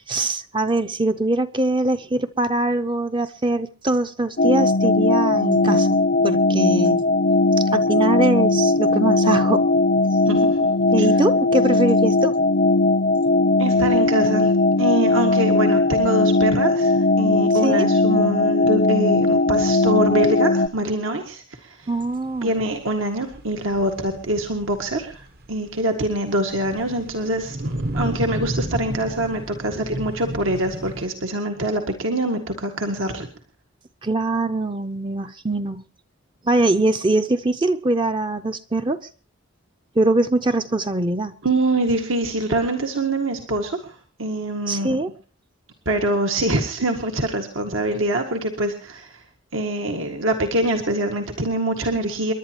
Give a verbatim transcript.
A ver, si lo tuviera que elegir para algo de hacer todos los días, diría en casa, porque al final es lo que más hago. ¿Y tú? ¿Qué preferirías tú? Estar en casa. Eh, aunque, bueno, tengo dos perras. Eh, una es ¿Sí? un eh, pastor belga, Malinois. Oh, Tiene un año y la otra es un boxer eh, que ya tiene doce años. Entonces, aunque me gusta estar en casa, me toca salir mucho por ellas porque especialmente a la pequeña me toca cansarla. claro, me imagino. Vaya, ¿y es, y es difícil cuidar a dos perros? Yo creo que es mucha responsabilidad. Muy difícil, realmente son de mi esposo, em, Sí, pero sí es de mucha responsabilidad porque pues eh, la pequeña especialmente tiene mucha energía